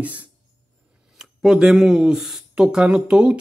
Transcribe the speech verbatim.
Podemos tocar no touch